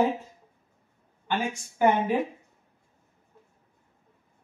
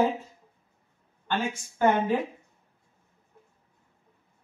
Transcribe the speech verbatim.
unexpanded